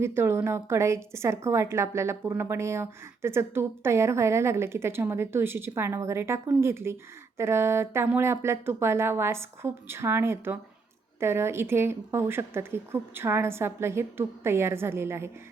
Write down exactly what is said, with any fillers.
वितळून कढईसारखं वाटलं आपल्याला, पूर्णपणे त्याचं तूप तयार व्हायला लागलं की त्याच्यामध्ये तुळशीची पानं वगैरे टाकून घेतली. तर त्यामुळे आपल्या तुपाला वास खूप छान येतो. तर इथे पाहू शकतात की खूप छान असं आपलं हे तूप तयार झालेलं आहे.